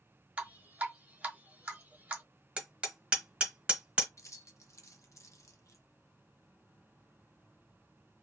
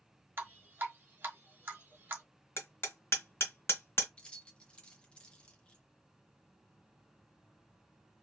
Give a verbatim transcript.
(no speech)